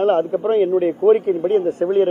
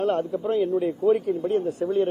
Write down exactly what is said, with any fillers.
அதுக்கப்புறம் என்னுடைய கோரிக்கையின்படி அந்த செவிலியர்